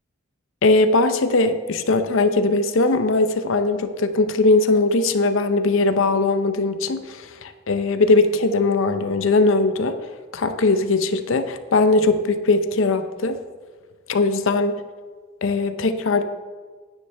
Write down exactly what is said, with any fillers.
Eee, bahçede üç dört tane kedi besliyorum. Maalesef annem çok takıntılı bir insan olduğu için ve ben de bir yere bağlı olmadığım için. Eee, bir de bir kedim vardı. Önceden öldü. Kalp krizi geçirdi. Bende çok büyük bir etki yarattı. O yüzden eee, tekrar